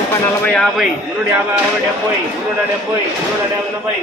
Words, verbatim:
నలభై యాభై నూట యాభై అరవై డెబ్బై నూట డెబ్బై నూట ఎనభై